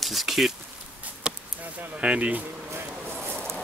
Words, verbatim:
This is kit, handy.